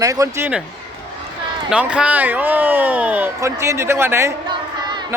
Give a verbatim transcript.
ไหนคนจีนน่ะน้องค่ายโอ้คนจีนอยู่จังหวัดไหน